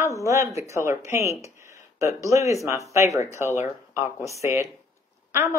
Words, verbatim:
I love the color pink, but blue is my favorite color, Aqua said. I'm